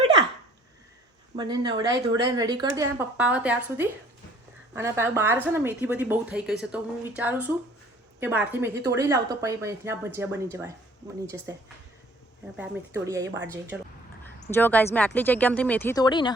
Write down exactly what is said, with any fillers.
બેટા મને નવડાઈ ધોડાઈને રેડી કરી દે અને પપ્પા આવે ત્યાર સુધી. અને પાછું બહાર છે ને મેથી બધી બહુ થઈ ગઈ છે, તો હું વિચારું છું કે બહારથી મેથી તોડી લાવ તો પછી મેથીના ભજીયા બની જવાય બની જશે. પહેલાં મેથી તોડી આવીએ બહાર જઈએ. ચલો જો ગાઈઝ મેં આટલી જગ્યામાંથી મેથી તોડી ને